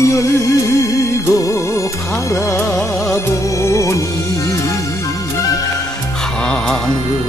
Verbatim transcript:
열고 바라보니 하늘